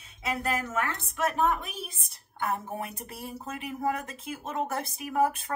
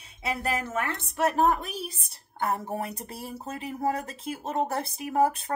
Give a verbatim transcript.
And then last but not least, I'm going to be including one of the cute little ghosty mugs from